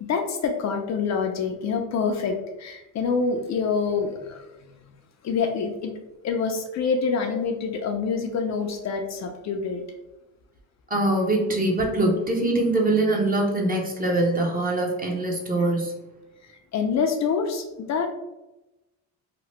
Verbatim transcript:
That's the cartoon logic, you know, perfect. You know, you it, it, it was created animated uh, musical notes that subdued it. Uh, victory, but look, defeating the villain unlocked the next level, the Hall of Endless Doors. Endless doors? That